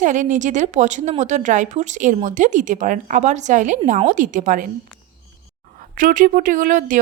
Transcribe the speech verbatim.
চাইলে নিজেদের পছন্দ মতো ড্রাই ফ্রুটস এর মধ্যে দিতে পারেন, আবার চাইলে নাও দিতে পারেন। টুটি ফুটিগুলো